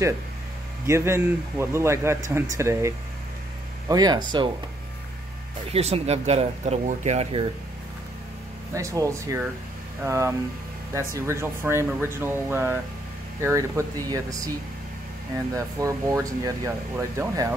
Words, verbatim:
shit. Given what little I got done today. Oh yeah, so here's something I've gotta gotta work out here. Nice holes here. Um, that's the original frame, original uh, area to put the uh, the seat and the floorboards and yada yada. What I don't have